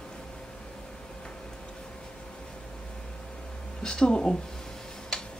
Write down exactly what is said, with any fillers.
Just a little